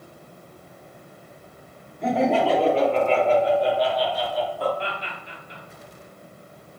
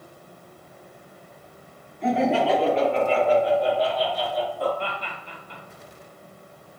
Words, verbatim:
(no speech)